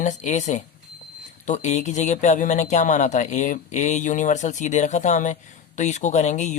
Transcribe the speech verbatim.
minus ए से, तो ए की जगह पे अभी मैंने क्या माना था, ए ए यूनिवर्सल सी दे रखा था हमें, तो इसको करेंगे